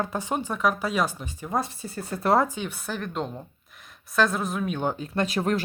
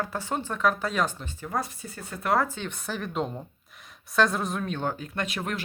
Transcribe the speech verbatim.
Карта Сонця, карта ясності. У вас в цій ситуації все відомо, все зрозуміло, як наче ви вже